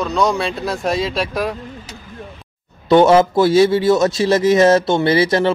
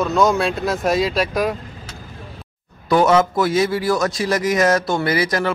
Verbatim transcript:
और no maintenance है ये ट्रैक्टर। तो आपको ये वीडियो अच्छी लगी है तो मेरे चैनल